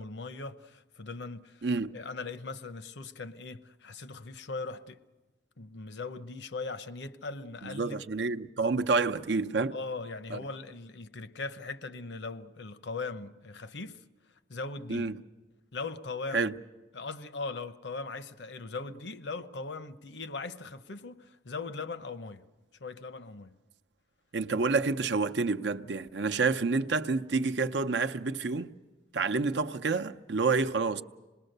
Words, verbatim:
الميه فضلنا ن- امم انا لقيت مثلا الصوص كان ايه، حسيته خفيف شويه، رحت مزود دي شويه عشان يتقل، بالظبط، مقلب. عشان ايه القوام بتاعه يبقى تقيل، فاهم؟ اه يعني هو ال- ال- التركية في الحته دي ان لو القوام خفيف زود دي، امم لو القوام، حلو. قصدي اه لو القوام عايز تتقله زود دي، لو القوام تقيل وعايز تخففه زود لبن او ميه، شويه لبن او ميه. انت بقول لك انت شوقتني بجد، يعني انا شايف ان انت تن- تيجي كده تقعد معايا في البيت في يوم، تعلمني طبخه كده اللي هو ايه، خلاص